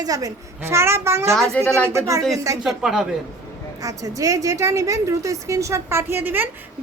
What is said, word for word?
যাবেন সারা বাংলাদেশ থেকে নিতে পারবেন, স্ক্রিনশট পাঠাবেন। আচ্ছা, যে যেটা নেবেন দ্রুত স্ক্রিনশট পাঠিয়ে দিবেন।